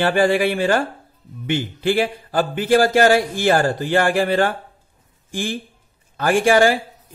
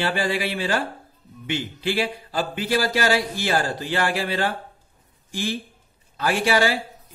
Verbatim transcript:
यहाँ पे आ जाएगा ये मेरा बी, ठीक है। अब बी के बाद क्या आ रहा है, ई आ रहा है, तो ये आ गया मेरा ई। आगे क्या आ रहा है,